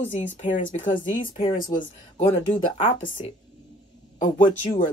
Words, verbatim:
these parents because these parents was going to do the opposite of what you were